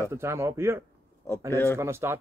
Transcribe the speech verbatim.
The timer up here, up and here. It's gonna start